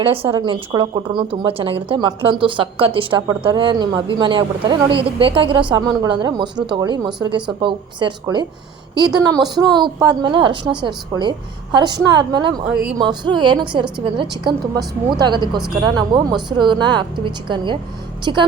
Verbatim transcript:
ಬೇಳೆ ಸಾರಿಗೆ ನೆಂಚ್ಕೊಳ್ಳೋಕೆ ಕೊಟ್ಟರು ತುಂಬ ಚೆನ್ನಾಗಿರುತ್ತೆ. ಮಕ್ಕಳಂತೂ ಸಖತ್ ಇಷ್ಟಪಡ್ತಾರೆ, ನಿಮ್ಮ ಅಭಿಮಾನಿ ಆಗಿಬಿಡ್ತಾರೆ. ನೋಡಿ, ಇದಕ್ಕೆ ಬೇಕಾಗಿರೋ ಸಾಮಾನುಗಳು ಅಂದರೆ ಮೊಸರು ತೊಗೊಳ್ಳಿ, ಮೊಸರಿಗೆ ಸ್ವಲ್ಪ ಉಪ್ಪು ಸೇರಿಸ್ಕೊಳ್ಳಿ. ಇದನ್ನು ಮೊಸರು ಉಪ್ಪಾದಮೇಲೆ ಅರಿಶಿನ ಸೇರಿಸ್ಕೊಳ್ಳಿ. ಅರಿಶಿನ ಆದಮೇಲೆ ಈ ಮೊಸರು ಏನಕ್ಕೆ ಸೇರಿಸ್ತೀವಿ ಅಂದರೆ ಚಿಕನ್ ತುಂಬ ಸ್ಮೂತ್ ಆಗೋದಕ್ಕೋಸ್ಕರ ನಾವು ಮೊಸರನ್ನ ಹಾಕ್ತೀವಿ ಚಿಕನ್ಗೆ. ಚಿಕನ್